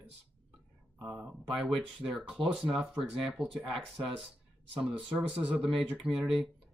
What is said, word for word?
uh, by which they're close enough, for example, to access some of the services of the major community,